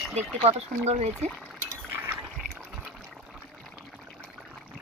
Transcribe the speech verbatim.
দেখতে কত সুন্দর হয়েছে।